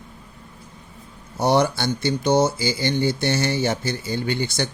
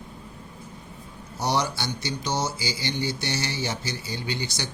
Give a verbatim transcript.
और अंतिम तो ए एन लेते हैं या फिर एल भी लिख सकते